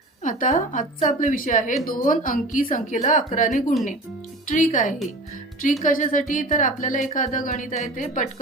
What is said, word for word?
आता आजचा आपला विषय आहे दोन अंकी संख्येला अकराने गुणणे. ट्रिक आहे. ट्रिक कशासाठी? तर आपल्याला एखादं गणित आहे ते पटकन